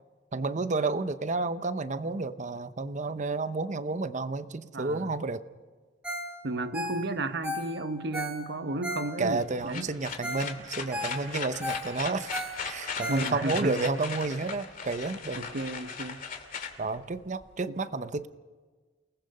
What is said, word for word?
thằng Minh với tôi đâu uống được cái đó đâu, có mình không uống được mà, không nó nó không muốn không uống mình đâu mới chứ tôi uống À, không có được. mình mà cũng không biết là hai cái ông kia có uống không ấy Kệ, nhỉ. tôi không, Đấy. sinh nhật thằng Minh, sinh nhật thằng Minh chứ lại sinh nhật tụi nó. Thằng Minh không uống được thì không có mua gì hết á, kỳ á. Ok, ok. Rồi trước nhất trước mắt là mình cứ